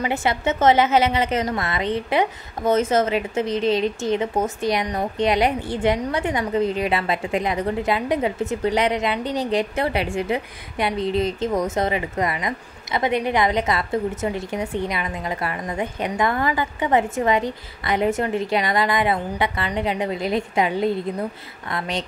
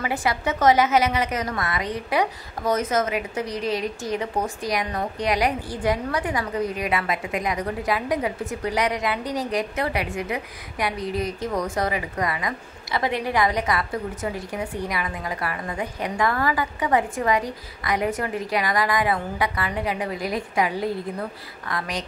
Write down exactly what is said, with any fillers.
നമ്മുടെ ശബ്ദ കോലാഹലങ്ങളൊക്കെ ഒന്ന് മാറിയിട്ട് വോയിസ് ഓവർ എടുത്ത് വീഡിയോ എഡിറ്റ് ചെയ്ത് പോസ്റ്റ് ചെയ്യാൻ നോക്കിയാൽ ഈ ജന്മത്തിൽ നമുക്ക് വീഡിയോ ഇടാൻ പറ്റത്തില്ല. അതുകൊണ്ട് രണ്ടും കൽപ്പിച്ച് പിള്ളേരെ രണ്ടിനെയും ഗെറ്റ് ഔട്ട് അടിച്ചിട്ട് ഞാൻ വീഡിയോയ്ക്ക് വോയിസ് ഓവർ എടുക്കുകയാണ്. അപ്പോൾ അതിൻ്റെ രാവിലെ കാപ്പി കുടിച്ചുകൊണ്ടിരിക്കുന്ന സീനാണ് നിങ്ങൾ കാണുന്നത്. എന്താണ്ടൊക്കെ വരച്ച് വാരി ആലോചിച്ചുകൊണ്ടിരിക്കുകയാണ്. അതാണ് ആ ഉണ്ട കണ്ണ് രണ്ട് വെളിയിലേക്ക് തള്ളിയിരിക്കുന്നു. മേക്കപ്പ്